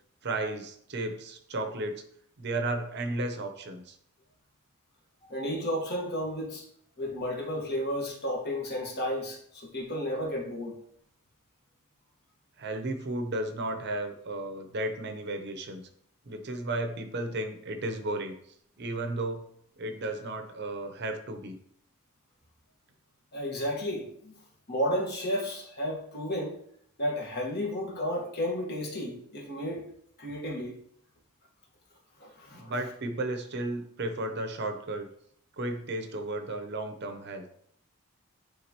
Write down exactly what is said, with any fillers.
Fries, chips, chocolates. There are endless options. And each option comes with, with multiple flavors, toppings, and styles, so people never get bored. Healthy food does not have uh, that many variations, which is why people think it is boring, even though it does not uh, have to be. Exactly. Modern chefs have proven that healthy food can, can be tasty if made creatively. But people still prefer the shortcut, quick taste over the long term health.